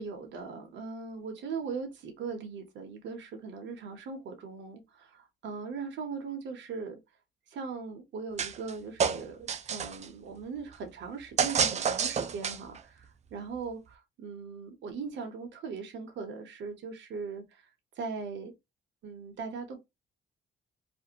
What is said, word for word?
有的，嗯，我觉得我有几个例子，一个是可能日常生活中，呃，日常生活中就是像我有一个就是，嗯，我们很长时认识很长时间哈，然后，嗯，我印象中特别深刻的是，就是在，嗯，大家都